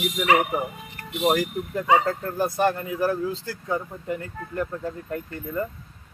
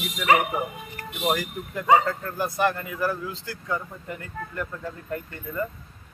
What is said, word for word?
सांगितलेलं होतं की बाबा हे तुमच्या कॉन्ट्रॅक्टरला सांग आणि जरा व्यवस्थित कर, पण त्याने कुठल्या प्रकारे काही केलेलं